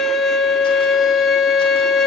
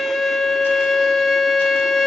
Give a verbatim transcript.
(no speech)